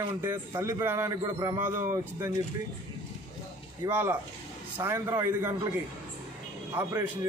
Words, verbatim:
ఉంటే తల్లి ప్రాణానికి కూడా ప్రమాదం వచ్చిందని చెప్పి ఇవాళ సాయంత్రం ఐదు గంటలకి ఆపరేషన్